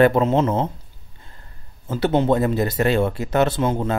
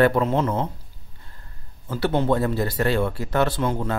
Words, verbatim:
Purmono. Untuk membuatnya menjadi stereo, kita harus menggunakan